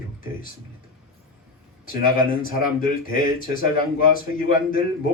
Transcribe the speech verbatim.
기록되어 있습니다. 지나가는 사람들, 대제사장과 서기관들,